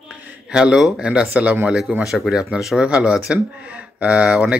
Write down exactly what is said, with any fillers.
Hello and আসসালামু আলাইকুম, আশা করি আপনারা সবাই ভালো আছেন। অনেক